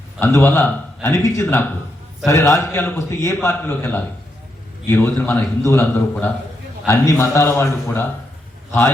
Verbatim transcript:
అందువల్ల అనిపించింది నాకు, సరే రాజకీయాలకు వస్తే ఏ పార్టీలోకి వెళ్ళాలి. ఈ రోజున మన హిందువులందరూ కూడా, అన్ని మతాల వాళ్ళు కూడా